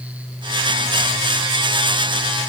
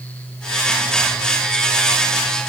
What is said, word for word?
(no speech)